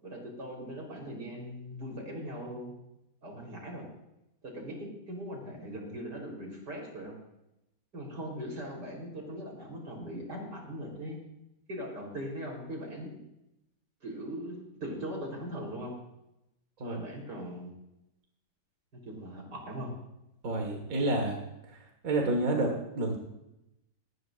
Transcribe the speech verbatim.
Với lại tụi tôi cũng đã có khoảng thời gian vui vẻ với nhau ở Hoàng Hải rồi. Tôi cảm giác cái cái mối quan hệ gần như là nó được refresh rồi không. Nhưng mà không hiểu sao bạn, tôi cảm giác là bạn bắt đầu bị ám ảnh về cái cái đợt đầu tiên đấy không, cái bạn kiểu từ chối tôi thẳng thừng luôn không. Rồi Ôi, bạn còn nói chung là oải không. ôi, ý là ý là tôi nhớ đợt lần